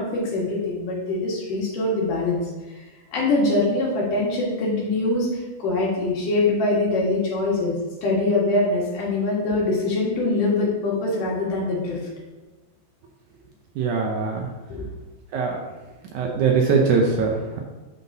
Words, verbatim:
fix everything, but they just restore the balance. And the journey of attention continues quietly, shaped by the daily choices, study awareness, and even the decision to live with purpose rather than the drift. Yeah, uh, uh, the researchers. Uh,